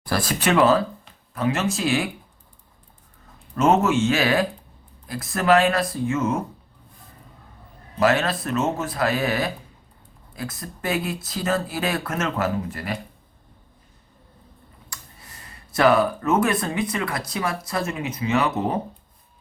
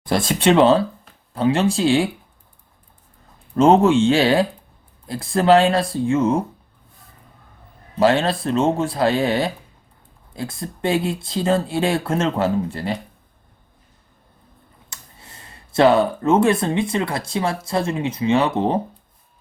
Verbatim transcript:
자, 십칠 번 방정식 로그 이에 x 마이너스 육 마이너스 로그 사에 x 빼기 칠은 일의 근을 구하는 문제네. 자, 로그에서는 밑을 같이 맞춰주는 게 중요하고